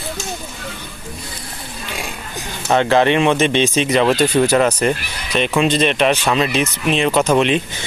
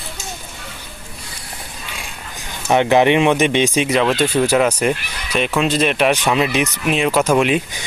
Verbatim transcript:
আর গাড়ির মধ্যে বেসিক যাবতীয় ফিচার আছে। তো এখন যদি এটার সামনে ডিস্ক নিয়ে কথা বলি,